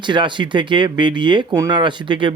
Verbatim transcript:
রাশি থেকে বেরিয়ে কন্যা রাশি থেকে